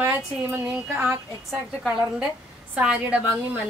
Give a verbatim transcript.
match ചെയ്യുമ്പോൾ നിങ്ങൾക്ക് ആ എക്സാക്ട് കളറിന്റെ സാരിയുടെ ഭംഗി